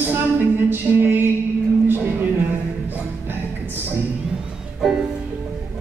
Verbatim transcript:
Something had changed in your eyes, I could see.